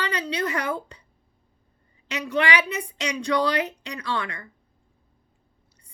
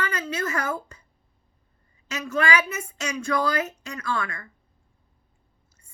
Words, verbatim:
a new hope and gladness and joy and honor.